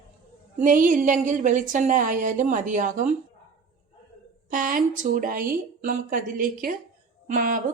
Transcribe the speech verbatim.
നെയ്യില്ലെങ്കിൽ വെളിച്ചെണ്ണ ആയാലും മതിയാകും. പാൻ ചൂടായി നമുക്കതിലേക്ക് മാവ്